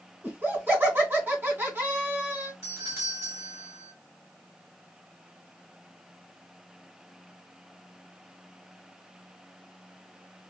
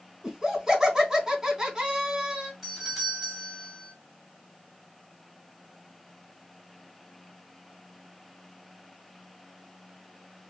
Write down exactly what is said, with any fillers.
(no speech)